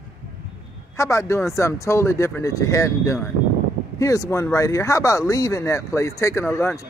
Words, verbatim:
How about doing something totally different that you hadn't done? Here's one right here. How about leaving that place, taking a lunch